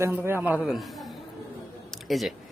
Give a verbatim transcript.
এখন ভাই আমার হাতে দেন, এই যে